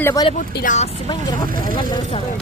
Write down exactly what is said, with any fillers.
നല്ലപോലെ പൊട്ടി ലാസ്റ്റ് ഭയങ്കര നല്ല രസമാണ്.